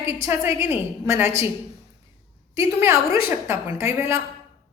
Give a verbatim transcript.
इच्छाच आहे की नाही मनाची, ती तुम्ही आवरू शकता. पण काही वेळेला